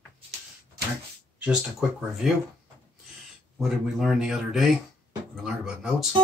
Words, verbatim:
All right, just a quick review. What did we learn the other day? We learned about notes.